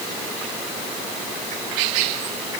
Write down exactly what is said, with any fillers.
(no speech)